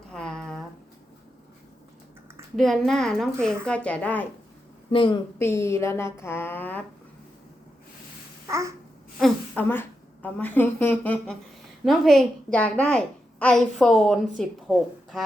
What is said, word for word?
ครับเดือนหน้าน้องเพลงก็จะได้หนึ่งปีแล้วนะครับอ่ะเอามาเอามาน้องเพลงอยากได้ ไอโฟน สิบหก ครับ